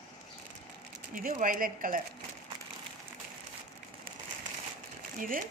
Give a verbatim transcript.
இது violet color. இது